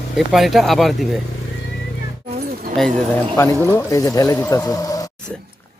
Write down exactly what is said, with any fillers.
এই পানিটা আবার দিবে। এই যে দেখেন পানিগুলো এই যে ঢেলে দিতেছে।